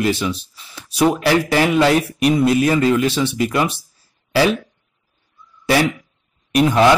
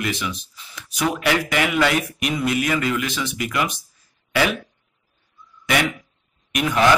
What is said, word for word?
revolutions. So L ten life in million revolutions becomes L ten in hour